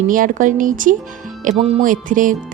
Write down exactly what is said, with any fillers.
ଚିନି ଆଡ଼ କରି ନେଇଛି ଏବଂ ମୁଁ ଏଥିରେ